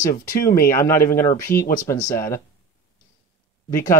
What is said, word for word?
to me, I'm not even going to repeat what's been said, because